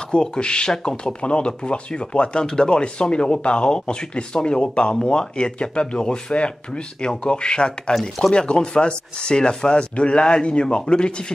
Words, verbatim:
parcours que chaque entrepreneur doit pouvoir suivre pour atteindre tout d'abord les cent mille euros par an, ensuite les cent mille euros par mois et être capable de refaire plus et encore chaque année. Première grande phase, c'est la phase de l'alignement. L'objectif